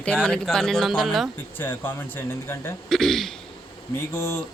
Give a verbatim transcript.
మనకి పన్నెండు వందల్లో కామెంట్స్ చేయండి, ఎందుకంటే మీకు